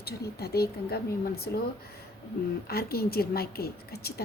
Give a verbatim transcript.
కూర్చొని తదేకంగా మీ మనసులో ఆర్కేంజిల్ మైకేల్ ఖచ్చితంగా